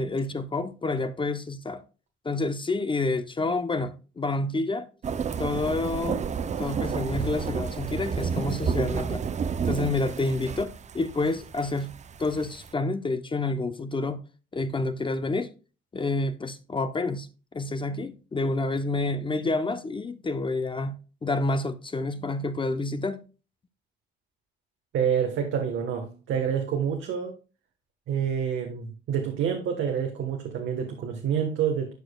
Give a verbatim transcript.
el Chocó, por allá puedes estar. Entonces, sí, y de hecho, bueno, Barranquilla, todo, todo pues es muy relacionado a Shakira, que es como su ciudad natal. Entonces, mira, te invito y puedes hacer todos estos planes. De hecho, en algún futuro, eh, cuando quieras venir, eh, pues, o apenas estés aquí, de una vez me, me llamas y te voy a dar más opciones para que puedas visitar. Perfecto, amigo, no, te agradezco mucho eh, de tu tiempo, te agradezco mucho también de tu conocimiento, de